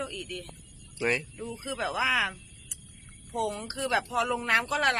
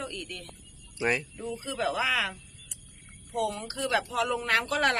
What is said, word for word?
อีกดิไหนดูคือแบบว่าผงคือแบบพอลงน้ำก็ละลาย